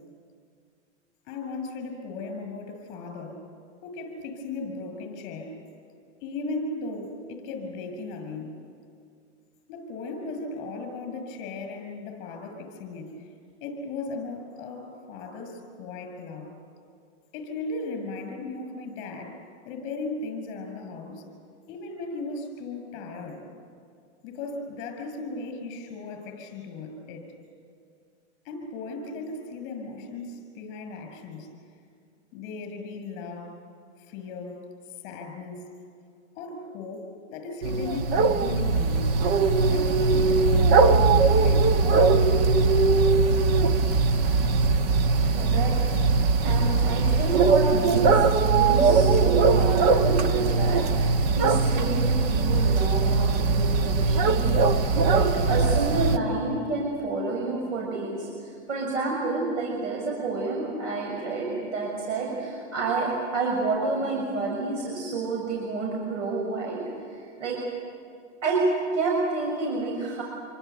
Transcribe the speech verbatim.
I once read a poem about a father who kept fixing a broken chair even though it kept breaking again. The poem wasn't all about the chair and the father fixing it, it was about a father's quiet love. It really reminded me of my dad repairing things around the house even when he was too tired because that is the way he showed affection toward it. And poems let us see the emotions behind actions. They reveal love, fear, sadness, or hope that is hidden in ordinary moments. A single line can follow you for days. For example, like there is a poem I read that said, I I water my worries so they won't grow wild. Like I kept thinking like